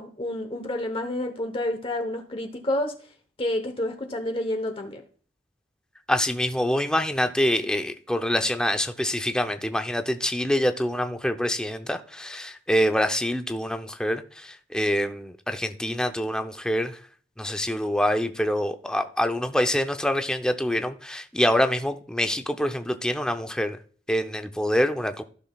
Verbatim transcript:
un, un problema desde el punto de vista de algunos críticos que, que estuve escuchando y leyendo también. Asimismo, vos imagínate, eh, con relación a eso específicamente, imagínate Chile ya tuvo una mujer presidenta, eh, Brasil tuvo una mujer, em, Argentina tuvo una mujer, no sé si Uruguay, pero a- algunos países de nuestra región ya tuvieron, y ahora mismo México, por ejemplo, tiene una mujer en el poder, una